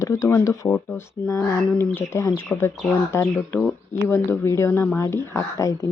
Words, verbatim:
ಅದ್ರದ್ದು ಒಂದು ಫೋಟೋಸ್ನ ನಾನು ನಿಮ್ಮ ಜೊತೆ ಹಂಚ್ಕೋಬೇಕು ಅಂತ ಅಂದ್ಬಿಟ್ಟು ಈ ಒಂದು ವಿಡಿಯೋನ ಮಾಡಿ ಹಾಕ್ತಾ ಇದ್ದೀನಿ.